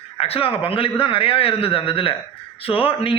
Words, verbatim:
ஆக்சுவலாக அவங்க பங்களிப்பு தான் நிறையாவே இருந்தது அந்த இதில். ஸோ நீங்கள்